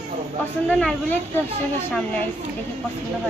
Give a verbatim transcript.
পছন্দ নাই বলে দর্শকের সামনে আইছি, দেখি পছন্দ হয়।